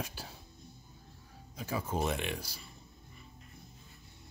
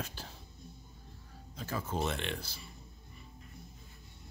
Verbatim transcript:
Look how cool that is.